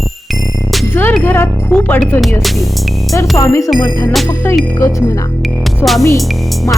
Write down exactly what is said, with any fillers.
जर घरात खूप अडचणी असतील तर स्वामी समर्थांना फक्त इतकंच म्हणा, स्वामी